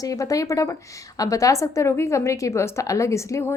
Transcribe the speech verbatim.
चाहिए, बताइए फटाफट। आप बता सकते रहोगे कमरे की व्यवस्था अलग इसलिए हो